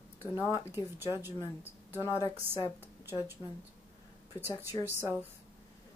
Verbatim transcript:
Do not give judgment. Do not accept judgment. Protect yourself